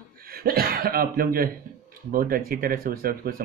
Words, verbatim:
आप लोग जो है बहुत अच्छी तरह से उस सब को